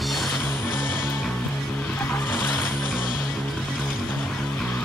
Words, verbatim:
(no speech)